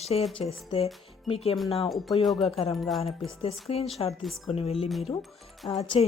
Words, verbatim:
Share చేస్తే మీకు ఏమన్నా ఉపయోగకరంగా అనిపిస్తే స్క్రీన్ షాట్ తీసుకొని వెళ్ళి మీరు చేయండి.